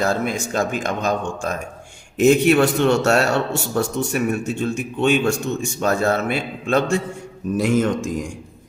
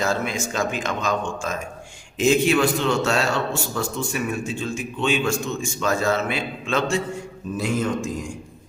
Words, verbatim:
घर में इसका भी अभाव होता है। एक ही वस्तु होता है और उस वस्तु से मिलती जुलती कोई वस्तु इस बाजार में उपलब्ध नहीं होती है।